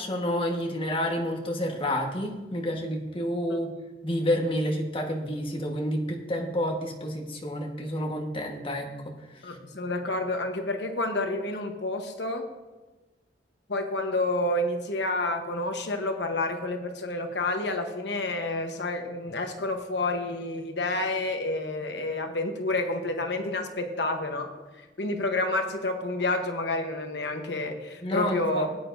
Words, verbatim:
Sono gli itinerari molto serrati, mi piace di più vivermi le città che visito, quindi più tempo a disposizione, più sono contenta, ecco. Ah, sono d'accordo, anche perché quando arrivi in un posto, poi quando inizi a conoscerlo, parlare con le persone locali, alla fine sai, escono fuori idee e, e avventure completamente inaspettate, no? Quindi programmarsi troppo un viaggio magari non è neanche No, proprio... po-